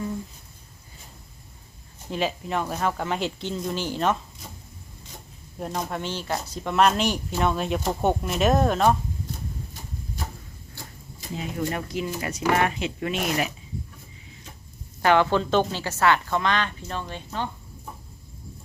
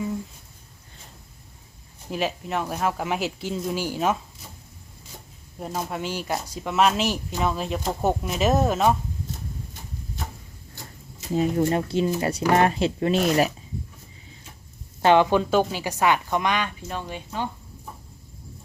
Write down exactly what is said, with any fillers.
นี่แหละพี่น้องเอ้ยเฮาก็มาเฮ็ดกินอยู่นี่เนาะเพื่อนน้องพามีก็สิประมาณนี้พี่น้องเอ้ยอย่าโคกๆในเด้อเนาะเนี่ยอยู่แนวกินก็สิมาเฮ็ดอยู่นี่แหละแต่ว่าฝนตกนี่ก็สาดเข้ามาพี่น้องเอ้ยเนาะ